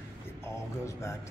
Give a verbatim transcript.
It all goes back to